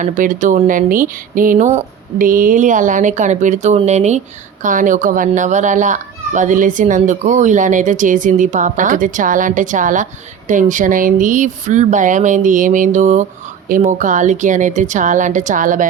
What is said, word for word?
కనిపెడుతూ ఉండండి. నేను డైలీ అలానే కనిపెడుతూ ఉండేని, కానీ ఒక వన్ అవర్ అలా వదిలేసినందుకు ఇలానైతే చేసింది పాప. అయితే చాలా అంటే చాలా టెన్షన్ అయింది, ఫుల్ భయం అయింది, ఏమైందో ఏమో కాలికి అని అయితే చాలా అంటే చాలా భయం.